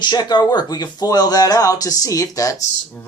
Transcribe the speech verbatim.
check our work. We can foil that out to see if that's